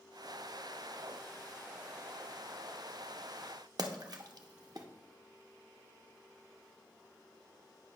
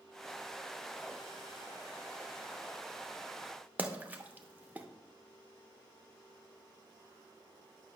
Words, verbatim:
(no speech)